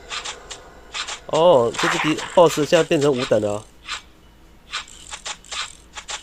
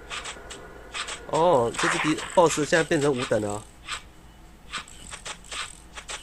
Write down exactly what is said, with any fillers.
哦，这只敌 boss 现在变成五等了。